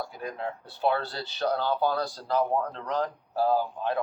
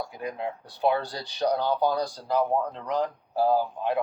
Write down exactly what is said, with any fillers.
Get in there. As far as it shutting off on us and not wanting to run, um, I don't